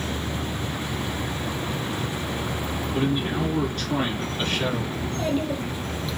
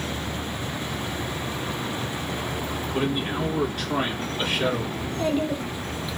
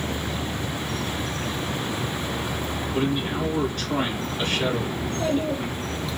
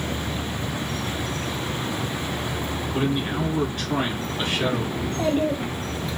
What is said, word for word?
But in the hour of triumph, a shadow